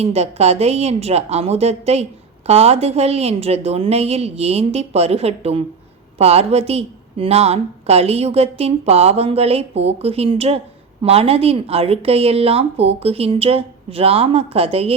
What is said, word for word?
இந்த கதை என்ற அமுதத்தை காதுகள் என்ற தொன்னையில் ஏந்தி பருகட்டும். பார்வதி, நான் கலியுகத்தின் பாவங்களை போக்குகின்ற, மனதின் அழுக்கையெல்லாம் போக்குகின்ற ராம கதையை